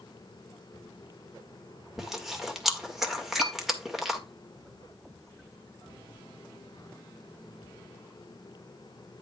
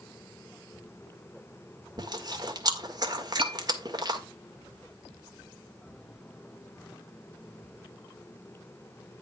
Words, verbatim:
(no speech)